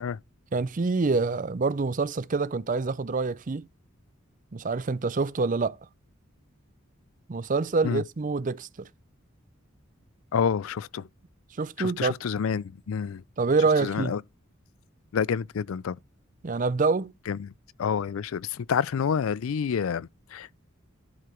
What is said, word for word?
اه. كان في آه، برضو مسلسل كده كنت عايز اخد رأيك فيه. مش عارف انت شفته ولا لا. مسلسل امم. اسمه ديكستر. اه، شفته. شفته؟ شفته طب. شفته زمان. امم. طب ايه شفته رأيك زمان فيه؟ قوي. لا، جامد جدا طبعا. يعني ابدأه؟ جامد. اه يا باشا، بس انت عارف ان هو ليه